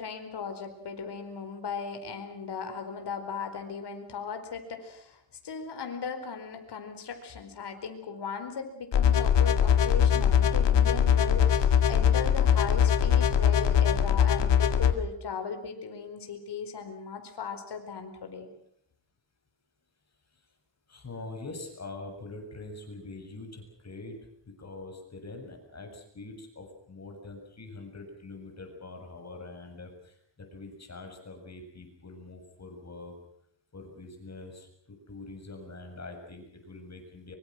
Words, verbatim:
train project between Mumbai and uh, Ahmedabad, and even thoughts it still under con- constructions. I think once it becomes operational, the India will enter the high-speed rail era, and people will travel between cities and much faster than today. Uh, yes, uh, bullet trains will be a huge upgrade because they run at speeds of more than three hundred kilometer per hour, and uh, that will charge the way people move for work, for business, to tourism, and I think it will make India